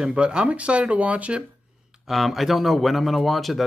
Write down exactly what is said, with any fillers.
But I'm excited to watch it. Um, I don't know when I'm going to watch it.